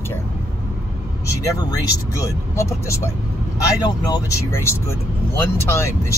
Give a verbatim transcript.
care. She never raced good. I'll put it this way. I don't know that she raced good one time this